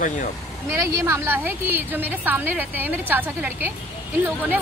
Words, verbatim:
मेरा ये मामला है कि जो मेरे सामने रहते हैं मेरे चाचा के लड़के, इन लोगों ने